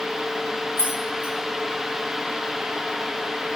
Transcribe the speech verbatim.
(no speech)